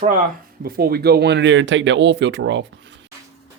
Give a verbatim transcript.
Try before we go under there and take that oil filter off.